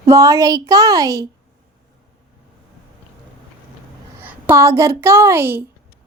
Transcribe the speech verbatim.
வாழைக்காய், பாகற்காய்,